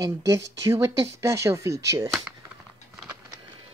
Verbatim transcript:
And this too with the special features.